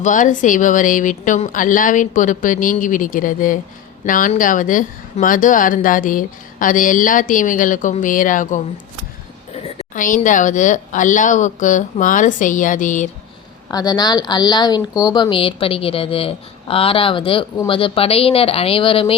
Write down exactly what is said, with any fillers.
அவ்வாறு செய்பவரை விட்டும் அல்லாஹ்வின் பொறுப்பு நீங்கிவிடுகிறது. நான்காவது, மது அருந்தாதீர், அது எல்லா தீமைகளுக்கும் வேறாகும். ஐந்தாவது, அல்லாஹ்வுக்கு மாறு செய்யாதீர், அதனால் அல்லாஹ்வின் கோபம் ஏற்படுகிறது. ஆறாவது, உமது படையினர் அனைவருமே